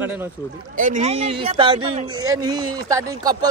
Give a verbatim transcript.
And he starting and he starting couple.